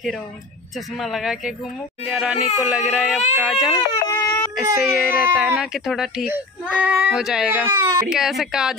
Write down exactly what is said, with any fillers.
फिर चश्मा लगा के घूमू। रानी को लग रहा है अब काजल, ऐसे ये रहता है ना कि थोड़ा ठीक हो जाएगा। कैसे काजल